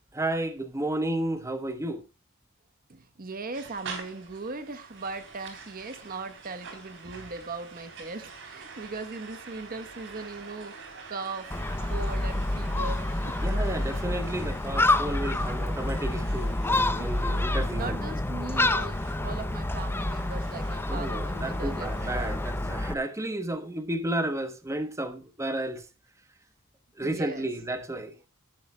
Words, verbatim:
Hi, good morning. How are you? Yes, I'm doing good, but uh, yes, not a little bit good about my health because in this winter season, you know, cough, cold, and fever. Yeah, yeah, definitely the cough cold will come automatically to when the winter Not season. just me, all of my family members, like my No, father, my no, that too mother, they are bad. Bad. facing. That's bad. Actually, you, some, you people are was went somewhere else recently. Yes. That's why.